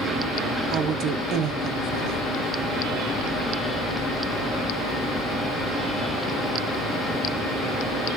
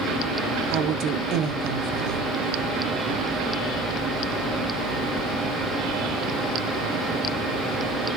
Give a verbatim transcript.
I will do anything for you.